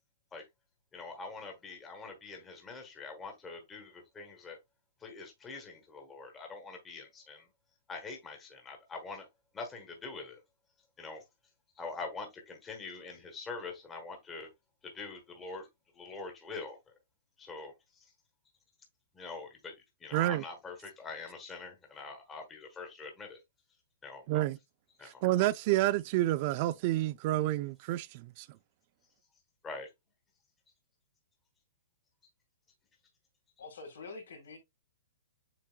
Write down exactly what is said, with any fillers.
Like, you know, I want to be, I want to be in his ministry. I want to do the things that ple- is pleasing to the Lord. I don't want to be in sin. I hate my sin. I, I want nothing to do with it. You know, I, I want to continue in his service, and I want to, to do the Lord, the Lord's will. So, you know, but, you know, I'm Right, not perfect. I am a sinner, and I'll, I'll be the first to admit it. You know, right. you know, Well, that's the attitude of a healthy, growing Christian. So, right. Also, it's really convenient.